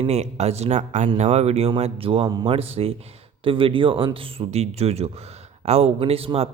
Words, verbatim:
ને આજના આ નવા વિડીયોમાં જોવા મળશે, તો વિડીયો અંત સુધી જોજો। આ ઓગણીસમાં